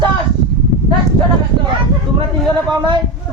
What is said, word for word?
তোমরা তিনজনে পাও নাই?